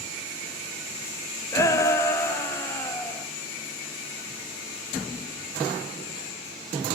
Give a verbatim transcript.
(no speech)